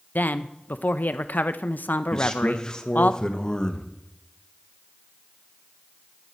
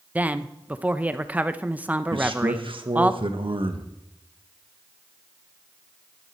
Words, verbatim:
Then, before he had recovered from his somber He reverie, stretched forth all an arm.